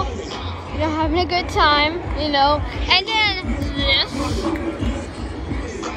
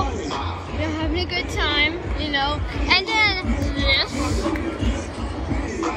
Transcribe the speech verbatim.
We're having a good time, you know. And then this.